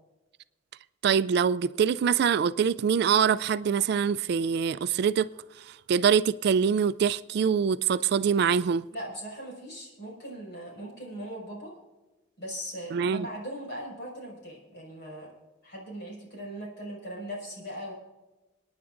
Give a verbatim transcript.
طيب لو جبتلك مثلا قلتلك مين اقرب حد مثلا في اسرتك تقدري تتكلمي وتحكي وتفضفضي معاهم؟ لا بصراحة مفيش. ممكن ممكن ماما وبابا، بس تمام. ببعدهم بقى البارتنر بتاعي، يعني ما حد من عيلتي كده ان انا اتكلم كلام نفسي بقى